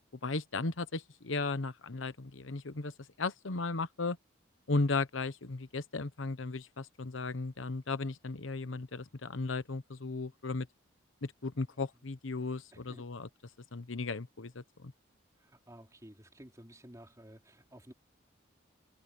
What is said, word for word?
Wobei ich dann tatsächlich eher nach Anleitung gehe. Wenn ich irgendwas das erste Mal mache und da gleich irgendwie Gäste empfange, dann würde ich fast schon sagen, dann da bin ich dann eher jemand, der das mit der Anleitung versucht oder mit mit guten Kochvideos oder so. Also, das ist dann weniger Improvisation. Ah, okay, das klingt so 'n bisschen nach, äh, auf 'ne